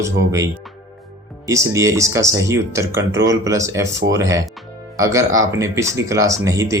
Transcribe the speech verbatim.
हो गई, इसलिए इसका सही उत्तर कंट्रोल प्लस एफ फोर है। अगर आपने पिछली क्लास नहीं देखी